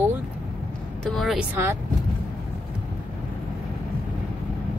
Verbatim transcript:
Tomorrow is hot.